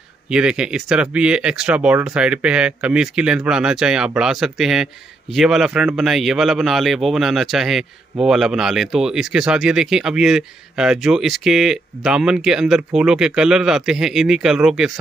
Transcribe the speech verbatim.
ये देखें इस तरफ भी ये एक्स्ट्रा बॉर्डर साइड पे है। कमीज़ की लेंथ बढ़ाना चाहें आप बढ़ा सकते हैं, ये वाला फ्रंट बनाएं, ये वाला बना लें, वो बनाना चाहें वो वाला बना लें। तो इसके साथ ये देखें अब ये जो इसके दामन के अंदर फूलों के कलर्स आते हैं, इन्हीं कलरों के